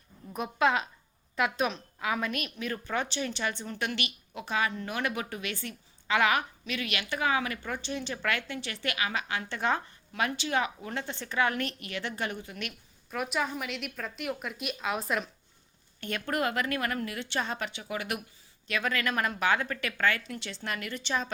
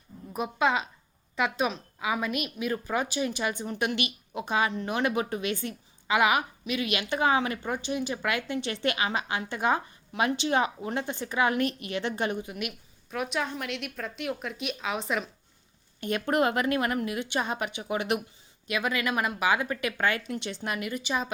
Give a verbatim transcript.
గొప్ప తత్వం ఆమెని మీరు ప్రోత్సహించాల్సి ఉంటుంది. ఒక నూనె బొట్టు వేసి అలా మీరు ఎంతగా ఆమెని ప్రోత్సహించే ప్రయత్నం చేస్తే ఆమె అంతగా మంచిగా ఉన్నత శిఖరాలని ఎదగగలుగుతుంది. ప్రోత్సాహం అనేది ప్రతి ఒక్కరికి అవసరం. ఎప్పుడూ ఎవరిని మనం నిరుత్సాహపరచకూడదు. ఎవరినైనా మనం బాధ పెట్టే ప్రయత్నం చేసినా నిరుత్సాహ